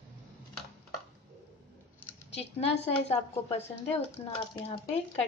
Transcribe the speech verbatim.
जितना साइज आपको पसंद है उतना आप यहाँ पे कट